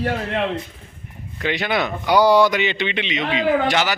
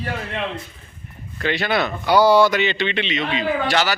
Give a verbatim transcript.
ਕ੍ਰਿਸ਼ਨ ਉਹ ਤੇਰੀ ਇੱਟ ਵੀ ਢਿੱਲੀ ਹੋ ਗਈ ਜ਼ਿਆਦਾ